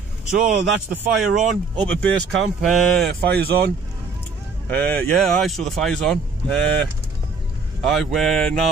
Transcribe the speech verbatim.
So that's the fire on up at base camp. Uh, fire's on. Uh, yeah, aye, so the fire's on. Uh, aye, we're now